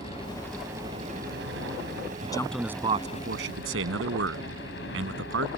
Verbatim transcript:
He jumped on his box before she could say another word, and with a part